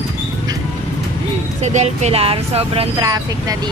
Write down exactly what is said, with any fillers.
Sa Del Pilar, sobrang traffic na dito.